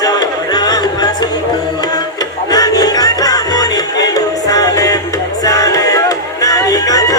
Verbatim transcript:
Seorang masuk tua, nani kata moni Yerusalem, Salem, nani kata